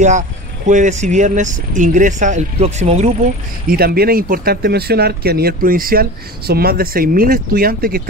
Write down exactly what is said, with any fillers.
día jueves y viernes ingresa el próximo grupo, y también es importante mencionar que a nivel provincial son más de seis mil estudiantes que están